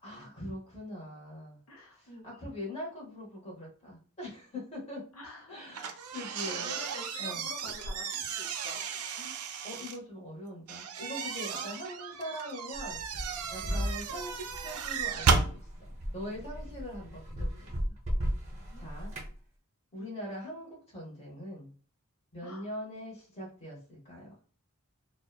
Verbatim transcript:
아 그렇구나. 아 음. 그럼 옛날 거 물어볼 걸 그랬다. 그지? 네 그냥 어. 물어봐도 다 맞출 수 있죠. 어 이거 좀 어려운데. 이건 근데 약간 한국 사람이면 약간 상식적으로 알고 있어. 너의 상식을 한번 부탁드리겠습니다. 자, 우리나라 한국 전쟁은 몇 년에 시작되었을까요?